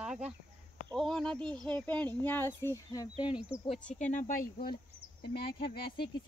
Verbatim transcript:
आगा ओह उन्हां दी भैनी आ असीं भैनी तू पुछ के ना भाई कोल ते मैं आखेआ वैसे किसी